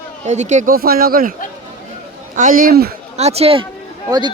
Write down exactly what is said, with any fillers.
এদিকে গোপালনগর আলিম আছে, ওদিকে